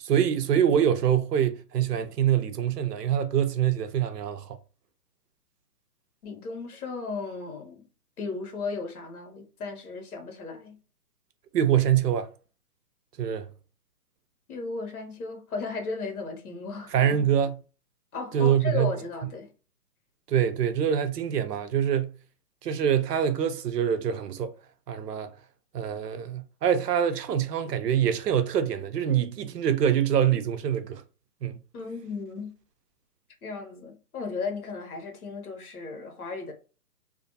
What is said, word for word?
所以，所以我有时候会很喜欢听那个李宗盛的，因为他的歌词真的写的非常非常的好。李宗盛，比如说有啥呢？我暂时想不起来。越过山丘啊，就是越过山丘，好像还真没怎么听过。凡人歌，哦哦，这这都是他，个我知道，对。对对，这都是他经典嘛，就是就是他的歌词就是就是很不错啊，什么呃，而且他的唱腔感觉也是很有特点的，就是你一听这歌就知道是李宗盛的歌。嗯。嗯，这样子，那我觉得你可能还是听就是华语的